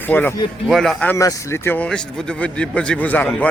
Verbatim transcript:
Voilà, voilà, un masse les terroristes, vous devez déposer vos armes. Voilà.